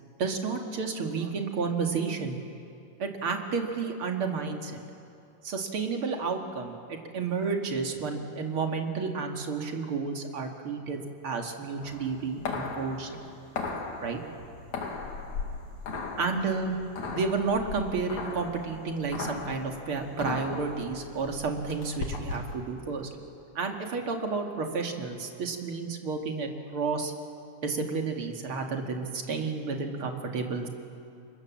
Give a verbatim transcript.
does not just weaken conversation, it actively undermines it. Sustainable outcome it emerges when environmental and social goals are treated as mutually reinforcing, right? And uh, they were not comparing, competing like some kind of pri- priorities or some things which we have to do first. And if I talk about professionals, this means working across disciplinaries rather than staying within comfortable.